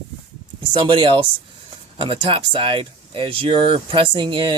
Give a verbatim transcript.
somebody else on the top side as you're pressing in